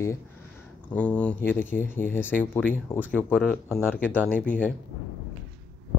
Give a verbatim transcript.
ये ये देखिए, ये है सेव पूरी, उसके ऊपर अनार के दाने भी है